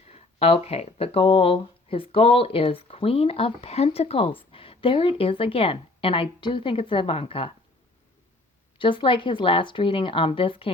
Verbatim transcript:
Okay, the goal, his goal is Queen of Pentacles. There it is again. And I do think it's Ivanka. Just like his last reading, um, this came